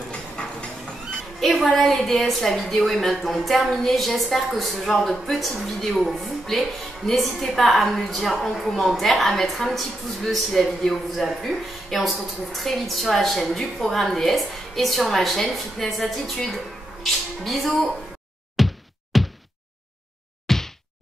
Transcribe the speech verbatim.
Et voilà les D S, la vidéo est maintenant terminée. J'espère que ce genre de petite vidéo vous plaît. N'hésitez pas à me le dire en commentaire, à mettre un petit pouce bleu si la vidéo vous a plu. Et on se retrouve très vite sur la chaîne du programme D S et sur ma chaîne Fitness Attitude. Bisous!